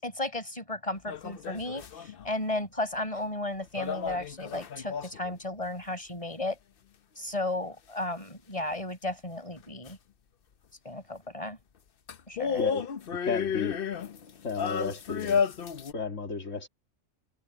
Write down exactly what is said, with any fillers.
it's like a super comfort food for me. And then plus I'm the only one in the family that actually like took the time to learn how she made it. So um, yeah, it would definitely be spanakopita. Sure. Born free, as free as the grandmother's recipe.